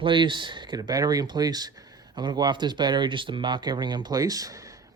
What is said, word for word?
place, get a battery in place. I'm gonna go off this battery just to mock everything in place.